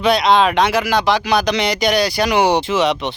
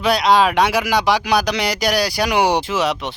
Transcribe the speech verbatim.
ભાઈ આ ડાંગરના પાકમાં તમે અત્યારે શેનું શું આપો છો?